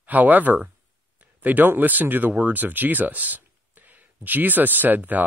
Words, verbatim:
However, they don't listen to the words of Jesus. Jesus said that